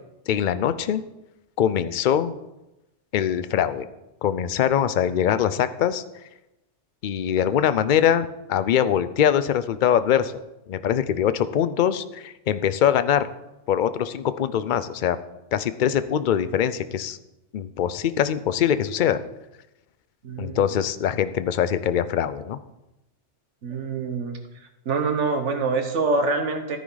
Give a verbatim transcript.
En la noche comenzó el fraude. Comenzaron a llegar las actas y de alguna manera había volteado ese resultado adverso. Me parece que de ocho puntos empezó a ganar por otros cinco puntos más, o sea, casi trece puntos de diferencia, que es imposi- casi imposible que suceda. Mm, Entonces la gente empezó a decir que había fraude, ¿no? mm, no, no, no, bueno, eso realmente